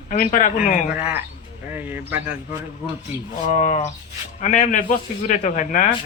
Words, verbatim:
আমিন পাড়া কোনো গুরুত্ব ও মানে এমনি বস্তি ঘুরে তো খাই না